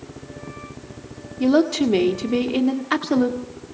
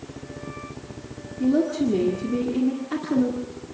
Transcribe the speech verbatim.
You look to me to be in an absolute